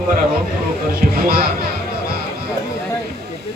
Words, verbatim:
મારા રોગ પૂરો કરશે.